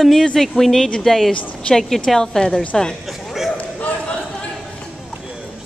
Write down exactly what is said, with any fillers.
The music we need today is Shake Your Tail Feathers, huh?